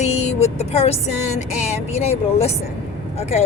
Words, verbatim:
with the person and being able to listen. Okay.